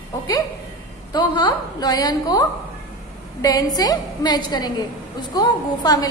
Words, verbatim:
okay, तो हम lion को डेन से मैच करेंगे, उसको गुफा में